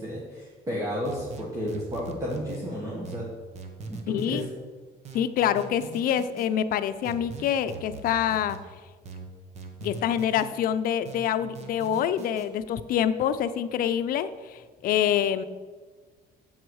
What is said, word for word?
pegados, porque les puede afectar muchísimo, ¿no? O sea, sí, sí, claro que sí. Es, eh, me parece a mí que, que esta, que esta generación de, de, de hoy, de, de estos tiempos, es increíble. Eh,